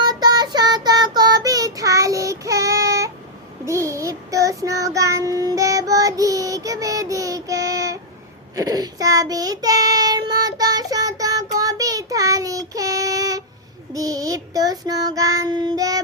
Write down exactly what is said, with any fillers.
শত শত কবিতা লিখে দীপ্ত স্নোগান দেব দিক বিদিকে। সাবিতের মতো শত কবিতা লিখে দীপ্ত স্নোগান দেব